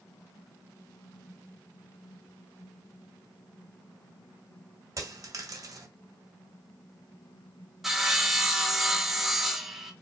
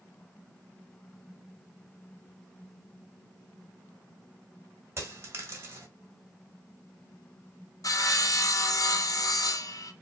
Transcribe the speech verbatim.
(no speech)